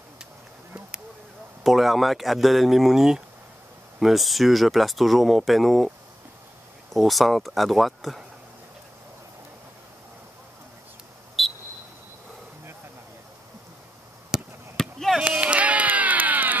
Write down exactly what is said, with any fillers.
Pour le Harmac Abdel El Memouni, monsieur, je place toujours mon péno au centre à droite.